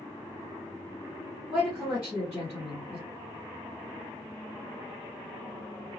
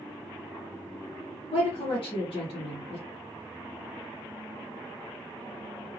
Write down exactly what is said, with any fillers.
Quite a collection of gentlemen.